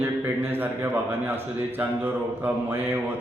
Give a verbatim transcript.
पेडणेसारख्या भागांनी असू दे, चांदोर, ओका, मये